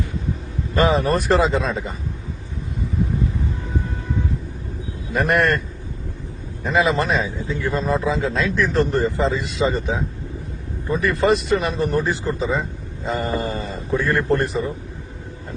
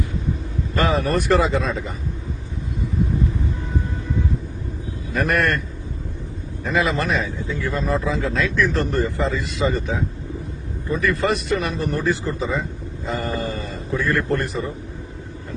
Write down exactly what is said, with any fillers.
ನಮಸ್ಕಾರ ಕರ್ನಾಟಕ. ನೆನ್ನೆ ನೆನ್ನೆಲ್ಲ ಮೊನ್ನೆ I think if I'm not wrong nineteenth ಒಂದು ಎಫ್ ಐ ಆರ್ ರಿಜಿಸ್ಟರ್ ಆಗುತ್ತೆ. ಟ್ವೆಂಟಿ ಫಸ್ಟ್ ನನಗೊಂದು ನೋಟಿಸ್ ಕೊಡ್ತಾರೆ ಕೊಡಗೇರಿ ಪೊಲೀಸರು.